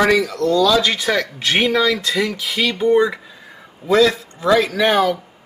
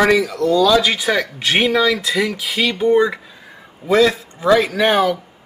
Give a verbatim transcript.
Running Logitech G nine ten keyboard with, right now,